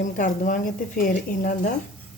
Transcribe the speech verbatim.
ਕਰ ਦਵਾਂਗੇ ਤੇ ਫਿਰ ਇਹਨਾਂ ਦਾ